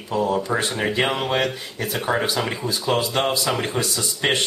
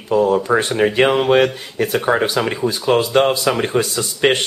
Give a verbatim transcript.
or person they're dealing with. It's a card of somebody who's closed off, somebody who's suspicious.